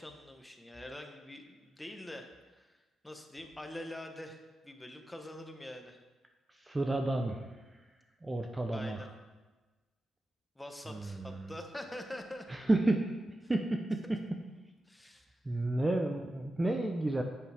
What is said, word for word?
anlamışsın yani herhangi bir değil de nasıl diyeyim alelade bir bölüm kazanırım yani. Sıradan ortalama. Aynen. Vasat hmm. hatta. ne ne girer?